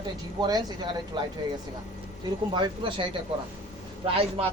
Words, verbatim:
জি বরেন্স এই জায়গাটা একটু লাইট হয়ে গেছে, এরকম ভাবে পুরো শাড়িটা করা। প্রাইস